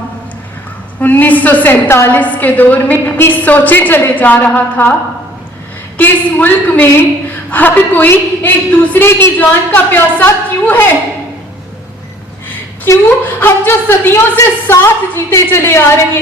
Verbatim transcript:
उन्नीस सौ सैंतालीस के दौर में ये सोचे चले जा रहा था कि इस मुल्क में हर कोई एक दूसरे की जान का प्यासा क्यों है, क्यों हम जो सदियों से साथ जीते चले आ रहे हैं